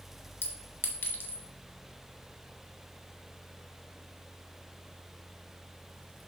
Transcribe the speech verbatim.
(no speech)